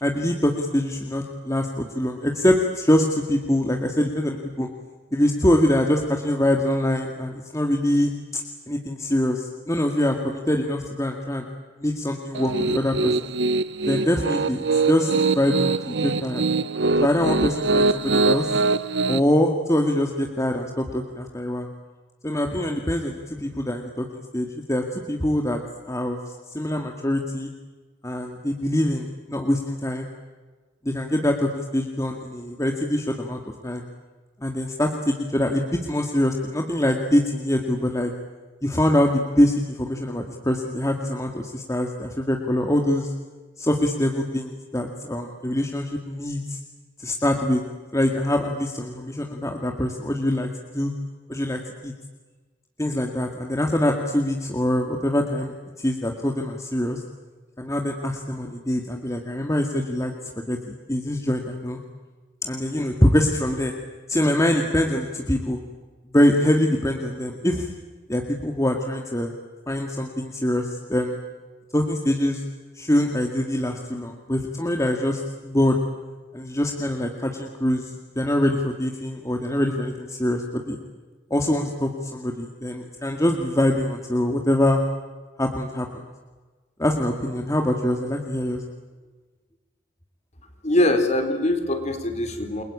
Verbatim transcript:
I believe talking stages should not last for too long, except it's just two people. Like I said, depends on the people. If it's two of you that are just catching vibes online and it's not really anything serious, none of you are committed enough to go and try and make something work with the other person, then definitely it's just vibing to get tired. So either one person finds somebody else, or two of you just get tired and stop talking after a while. So in my opinion, it depends on the two people that are in the talking stage. If there are two people that have similar maturity and they believe in not wasting time, they can get that talking stage done in a relatively short amount of time and then start to take each other a bit more seriously. Nothing like dating here too, but like you found out the basic information about this person. They have this amount of sisters, their favorite color, all those surface level things that um, the relationship needs to start with. So that you can have at least some information on that other person. What do you like to do? What do you like to eat? Things like that. And then after that two weeks or whatever time it is that told them I'm serious, you can now then ask them on the date and be like, I remember you said you liked spaghetti. Is this joint I know? And then, you know, progress it from there. So in my mind, it depends on the two people. Very heavily depends on them. If there are people who are trying to find something serious, then talking stages shouldn't ideally last too long. But if it's somebody that is just bored and is just kind of like catching cruise, they're not ready for dating or they're not ready for anything serious, but they also want to talk to somebody, then it can just be vibing until whatever happens, happens. That's my opinion. How about yours? I'd like to hear yours. Yes, I believe talking stages should not